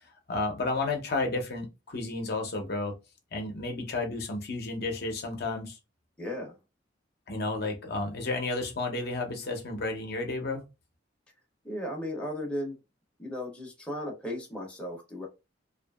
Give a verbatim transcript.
Uh, but I want to try different cuisines also, bro, and maybe try to do some fusion dishes sometimes. Yeah. You know, like, um, is there any other small daily habits that's been brightening your day, bro? Yeah, I mean, other than, you know, just trying to pace myself throughout.